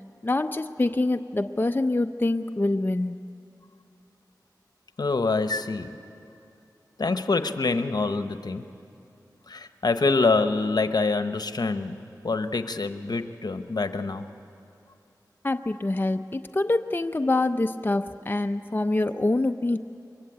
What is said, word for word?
not just picking the person you think will win. Oh, I see. Thanks for explaining all the thing. I feel uh, like I understand politics a bit uh, better now. Happy to help. It's good to think about this stuff and form your own opinion.